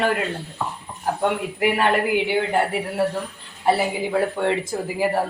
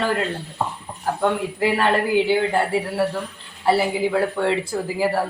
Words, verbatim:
അവരുള്ളത്. അപ്പം ഇത്രയും നാൾ വീഡിയോ ഇടാതിരുന്നതും അല്ലെങ്കിൽ ഇവള് പേടിച്ച് ഒതുങ്ങിയതാണ്